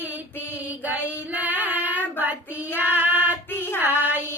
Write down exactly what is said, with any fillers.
गैल बतिया तिहाई।